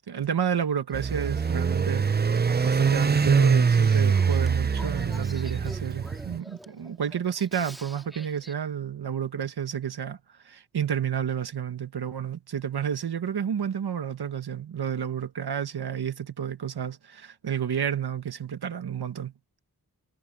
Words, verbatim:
Sí, el tema de la burocracia es realmente bastante amplio y siempre jode mucho en lo que quieres hacer. Mm, Cualquier cosita, por más pequeña que sea, la burocracia hace que sea interminable básicamente. Pero bueno, si te parece, yo creo que es un buen tema para otra ocasión, lo de la burocracia y este tipo de cosas del gobierno que siempre tardan un montón.